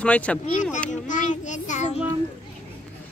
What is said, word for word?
maitseb?